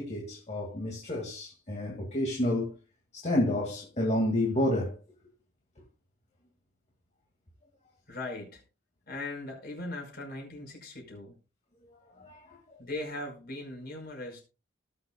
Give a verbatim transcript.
decades of mistrust and occasional standoffs along the border. Right. And even after nineteen sixty-two, there have been numerous